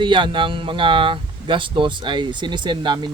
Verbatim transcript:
yan ng mga gastos ay sinisend namin